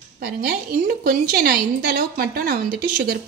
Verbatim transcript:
பாருங்கள், இன்னும் கொஞ்சம் நான் இந்த அளவுக்கு மட்டும் நான் வந்துட்டு சுகர்